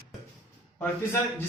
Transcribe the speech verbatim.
और तीसरा